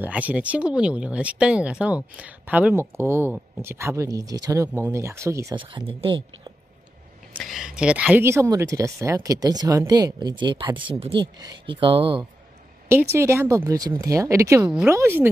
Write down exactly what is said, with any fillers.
아시는 친구분이 운영하는 식당에 가서 밥을 먹고 이제 밥을 이제 저녁 먹는 약속이 있어서 갔는데 제가 다육이 선물을 드렸어요. 그랬더니 저한테 이제 받으신 분이 이거 일주일에 한 번 물 주면 돼요? 이렇게 물어보시는